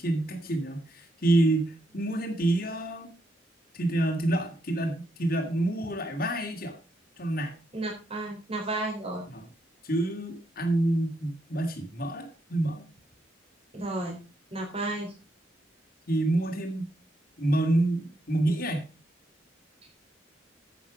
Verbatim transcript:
chiên cách chiên nữa thì mua thêm tí uh, thịt thịt lợn thịt lợn thịt lợn mua loại vai ấy chị ạ, cho nó nạc nạc vai nạc vai rồi đó. Chứ ăn ba chỉ mỡ đấy, hơi mỡ rồi. Nạc vai thì mua thêm món mộc nhĩ này